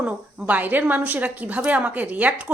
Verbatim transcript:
বাইরের মানুষেরা কিভাবে আমাকে রিয়্যাক্ট